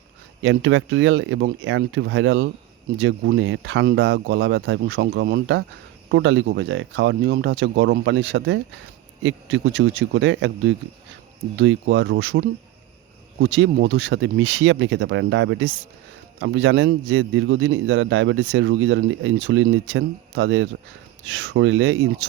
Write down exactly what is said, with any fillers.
Antibacterial এবং antiviral যে গুণে ঠান্ডা, গলা ব্যথা এবং সংক্রমণটা টোটালি কমে যায়। খাওয়ার নিয়মটা হচ্ছে গরম পানির সাথে একটু কুচি কুচি করে এক দুই দুই কোয়া রসুন কুচি মধুর সাথে মিশিয়ে আপনি খেতে পারেন। ডায়াবেটিস আপনি জানেন যে দীর্ঘদিন যারা ডায়াবেটিসের রোগী যারা ইনসুলিন নিচ্ছেন তাদের শরীরে ইনসুলিন